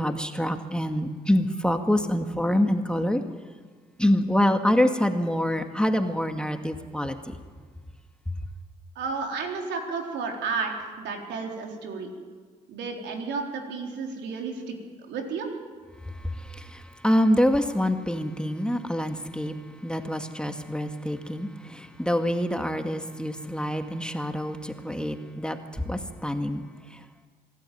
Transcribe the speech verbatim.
abstract and focused on form and color, while others had more had a more narrative quality. Uh, I'm a sucker for art that tells a story. Did any of the pieces really stick with you? Um, there was one painting, a landscape, that was just breathtaking. The way the artist used light and shadow to create depth was stunning.